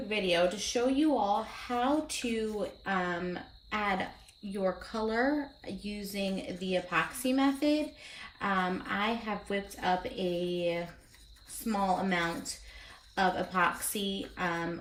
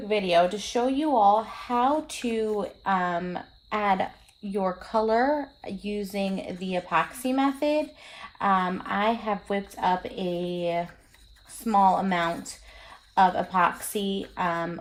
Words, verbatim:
video to show you all how to um, add your color using the epoxy method. Um, I have whipped up a small amount of epoxy um,